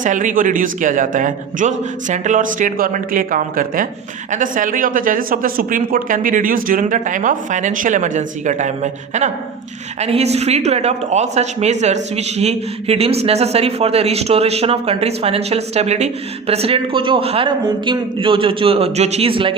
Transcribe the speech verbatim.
Salary को reduce किया जाता है जो सेंट्रल और स्टेट गवर्नमेंट के लिए काम करते हैं। And the salary of the जजेस of the supreme court can be reduce during the time of financial emergency का टाइम में, है ना। And he is free to adopt all such measures which he he deems necessary for the restoration of countries financial stability. President को जो हर मुमकिन जो जो जो, जो चीज़ लगे